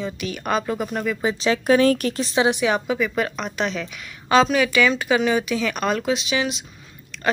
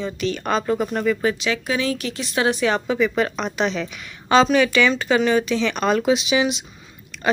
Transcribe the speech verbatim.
होती। आप लोग अपना पेपर चेक करें कि किस तरह से आपका पेपर आता है। आपने अटेम्प्ट करने होते हैं ऑल क्वेश्चंस।